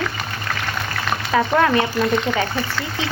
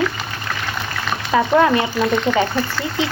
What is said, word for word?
তারপর আমি আপনাদেরকে দেখাচ্ছি কি